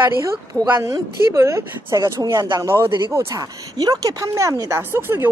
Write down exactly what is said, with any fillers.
흙 보관 팁을 제가 종이 한 장 넣어드리고, 자, 이렇게 판매합니다. 쑥쑥